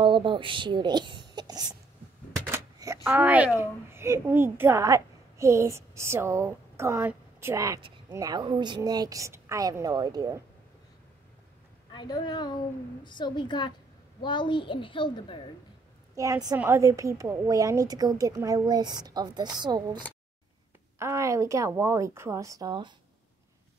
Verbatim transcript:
all about shooting. Alright, we got his soul contract. Now who's next? I have no idea. I don't know. So we got Wally and Hildeberg. Yeah, and some other people. Wait, I need to go get my list of the souls. Alright, we got Wally crossed off.